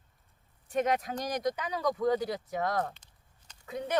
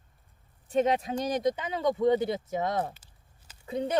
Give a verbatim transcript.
제가 작년에도 따는 거 보여드렸죠. 그런데